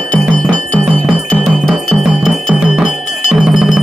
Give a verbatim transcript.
(no speech)